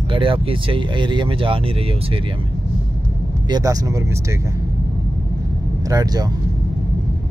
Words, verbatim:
गाड़ी आपकी इस एरिया में जा नहीं रही है, उस एरिया में। ये दस नंबर मिस्टेक है, राइट जाओ।